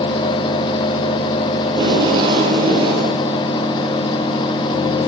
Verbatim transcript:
(no speech)